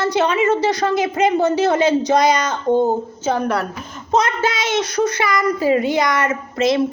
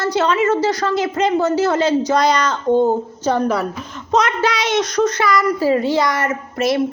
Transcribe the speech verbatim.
অনিরুদ্ধের সঙ্গে প্রেমবন্দী হলেন জয়া ও চন্দন। পর্দায় সুশান্ত রিয়ার প্রেম